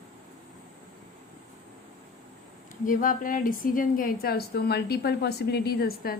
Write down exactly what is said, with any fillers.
जेव्हा आपल्याला डिसिजन घ्यायचा असतो, मल्टिपल पॉसिबिलिटीज असतात,